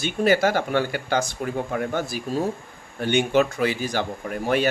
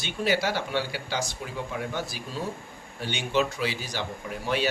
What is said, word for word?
যিকোনো এটাত আপোনালোকে টাচ কৰিব পাৰে বা যিকোনো লিংকৰ থ্ৰুৱেদি যাব পাৰে মই